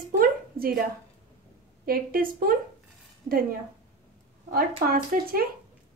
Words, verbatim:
spoon जीरा, एक teaspoon धनिया और पाँच से छः